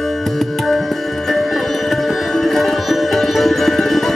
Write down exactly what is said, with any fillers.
(no speech)